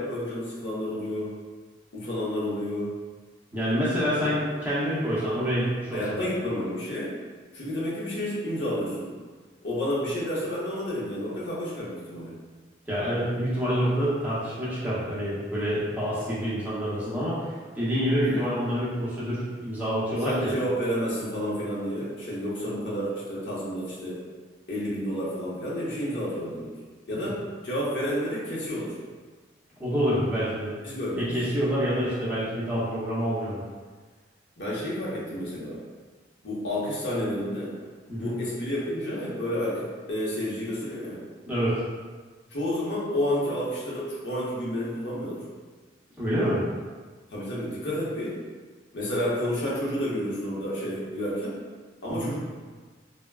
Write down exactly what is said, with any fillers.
ön canı sıkılanlar oluyor, utananlar oluyor. Yani mesela sen kendini koysan, oraya gitmiş olsan. Hayatta gitmem öyle bir şeye. Çünkü demek ki bir şey imzalıyorsun. O bana bir şey derse ben de ona derim yani. Orada kavga çıkarmak ihtimali. Yani büyük ihtimalle orada tartışma çıkar. Hani böyle bazı gibi insanlar arasında ama dediğin gibi büyük ihtimalle onlara bir prosedür imzalatıyorlar. Sen de cevap veremezsin falan filan diye. Şey yoksa bu kadar işte tazminat işte elli bin dolar falan filan diye bir şey imzalatıyorlar. Ya da cevap verenleri kesiyorlar. O da olabilir belki. E kesiyorlar ya da işte belki bir daha programı olmuyor. Ben şeyi fark ettim mesela. Bu alkış sahnelerinde bu espri yapınca böyle e, seyirciyi gösteriyor ya. Evet. Çoğu zaman o anki alkışları, o anki gülmeleri kullanmıyorlar. Öyle mi? Tabii tabii dikkat et bir. Mesela konuşan çocuğu da görüyorsun orada şey gülerken. Ama çocuk